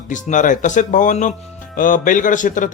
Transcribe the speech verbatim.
दिसणार आहे. तसेच भावांनो बैलगाडा क्षेत्रात